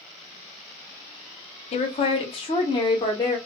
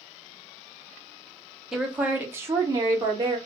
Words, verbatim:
It required extraordinary barbaric